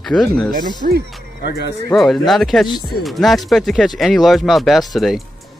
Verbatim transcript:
goodness. Let him free. All right, guys. Bro, I did not catch, not expect to catch any largemouth bass today.